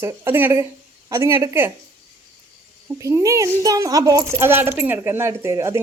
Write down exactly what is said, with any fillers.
അതിങ്ങെടുക്ക് അതിങ്ങെടുക്ക് പിന്നെ എന്താ ആ ബോക്സ് അത് അടപ്പിങ്ങെടുക്കുക എന്നാൽ എടുത്ത് തരും. അത്